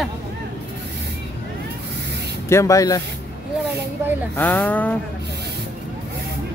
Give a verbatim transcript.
¿Quién baila? Ella baila, ella baila. Ah.